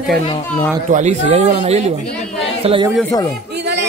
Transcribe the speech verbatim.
Que no, no actualice. ¿Ya llegó la Nayeli? ¿Se la llevo yo solo?